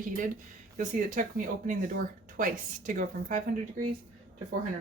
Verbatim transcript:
heated, you'll see it took me opening the door twice to go from five hundred degrees to four hundred.